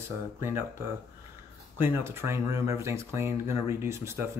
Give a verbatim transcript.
So cleaned out the cleaned out the train room. Everything's clean. Gonna redo some stuff in